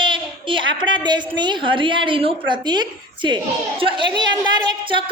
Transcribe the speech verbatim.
એ આપણા દેશની હરિયાળીનું પ્રતીક છે. જો એની અંદર એક ચક્ર